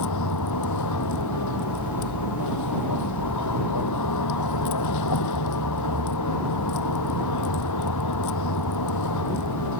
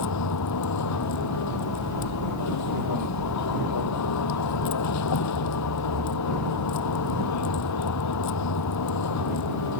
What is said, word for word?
(no speech)